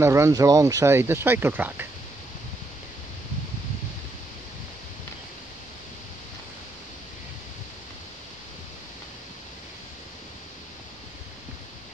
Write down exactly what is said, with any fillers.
that runs alongside the cycle track.